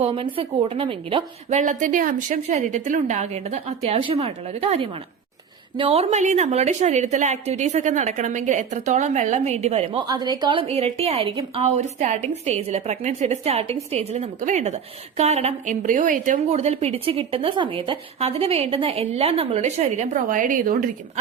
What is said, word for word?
Performance കൂട്ടണമെങ്കിലോ വെള്ളത്തിന്റെ അംശം ശരീരത്തിൽ ഉണ്ടാകേണ്ടത് അത്യാവശ്യമായിട്ടുള്ള ഒരു കാര്യമാണ്. നോർമലി നമ്മളുടെ ശരീരത്തിലെ ആക്ടിവിറ്റീസ് ഒക്കെ നടക്കണമെങ്കിൽ എത്രത്തോളം വെള്ളം വേണ്ടി വരുമോ അതിനേക്കാളും ഇരട്ടിയായിരിക്കും ആ ഒരു സ്റ്റാർട്ടിംഗ് സ്റ്റേജിൽ, പ്രഗ്നൻസിയുടെ സ്റ്റാർട്ടിംഗ് സ്റ്റേജിൽ നമുക്ക് വേണ്ടത്. കാരണം എംബ്രിയോ ഏറ്റവും കൂടുതൽ പിടിച്ചു കിട്ടുന്ന സമയത്ത് അതിന് വേണ്ടുന്ന എല്ലാം നമ്മളുടെ ശരീരം പ്രൊവൈഡ് ചെയ്തുകൊണ്ടിരിക്കും.